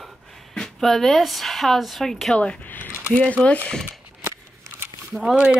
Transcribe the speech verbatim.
But this has fucking killer. If you guys look all the way down.